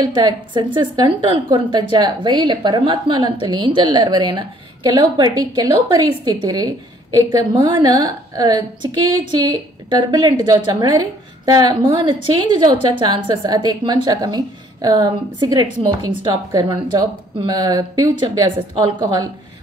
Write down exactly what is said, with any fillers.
ಹೇಳ್ತಾ census control ಕೊರಂತ ವೈಲೆ ಪರಮಾತ್ಮಲಂತೂ ಏಂಜಲ್ಲರ್ ವರೇನ ಕೆಲವು ಪಟಿ ಕೆಲವು ಪರಿಸ್ಥಿತಿ ರೀ एक मन चिकेची टर्बुलेंट जावचा म्हळ्यार ता मन चेंज जावचा चान्सेस आतां एक मनशाक आमी सिगरेट स्मोकिंग स्टॉप कर म्हण जावं पिवचे अभ्यास अल्कोहॉल